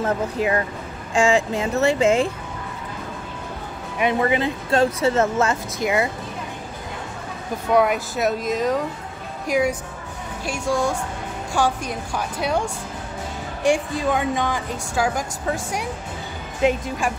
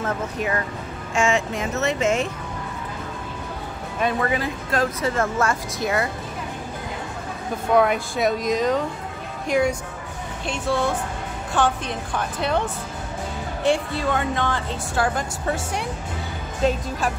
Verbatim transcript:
level here at Mandalay Bay, and we're gonna go to the left here before I show you. Here's Hazel's Coffee and Cocktails. If you are not a Starbucks person, they do have